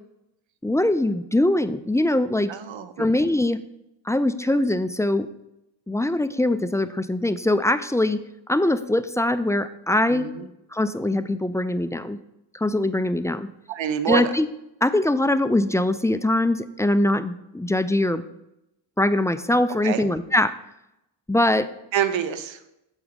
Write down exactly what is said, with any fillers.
"What are you doing?" You know, like, Oh, for me, I was chosen, so why would I care what this other person thinks? So, actually, I'm on the flip side where I mhm. constantly had people bringing me down, constantly bringing me down. Not And anymore, I though. think I think a lot of it was jealousy at times, and I'm not judgy or bragging on myself or anything Okay. like that, but Envious.